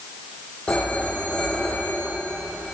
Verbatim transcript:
(no speech)